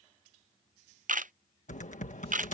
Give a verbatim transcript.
(no speech)